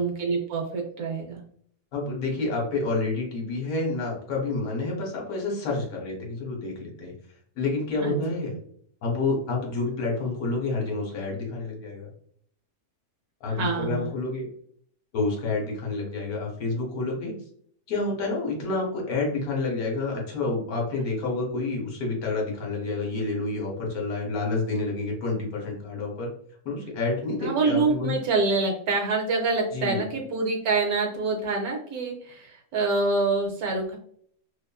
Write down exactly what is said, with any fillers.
उनके लिए परफेक्ट रहेगा। अब देखिए, आप पे ऑलरेडी टीवी है, ना आपका भी मन है, बस आप ऐसे सर्च कर रहे थे कि चलो देख लेते हैं। लेकिन क्या हाँ होता जी। है, अब आप जो भी प्लेटफ़ॉर्म खोलोगे हर जगह उसका ऐड दिखाने लग जाएगा। आप इंस्टाग्राम हाँ, खोलोगे तो उसका ऐड दिखाने लग जाएगा, आप फ़ेसबुक खोलोगे, क्या होता है ना वो इतना आपको ऐड दिखाने लग जाएगा। अच्छा वो आपने देखा होगा कोई उससे भी तगड़ा दिखाने लग जाएगा, ये ले लो, ये ऑफ़र चल रहा है, लालच देने लगेंगे ट्वेंटी परसेंट कार्ड ऑफ़र। मतलब उसके ऐड नहीं हाँ, वो देखते आपने लूप में वही चलने लगता है, हर जगह लगता है ना जी। कि पूरी कायनात वो था ना कि अ, शाहरुख